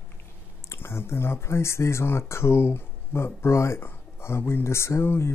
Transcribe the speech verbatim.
And then I place these on a cool but bright uh, windowsill.